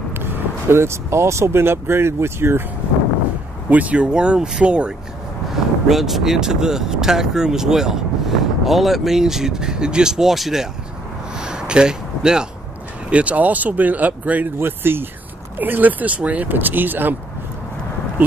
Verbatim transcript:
And it's also been upgraded with your with your worm flooring. Runs into the tack room as well. All that means you, you just wash it out. Okay. Now, it's also been upgraded with the. Let me lift this ramp. It's easy. I'm